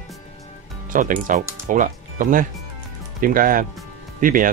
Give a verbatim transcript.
之後頂手。好啦，咁咧點解啊？呢邊有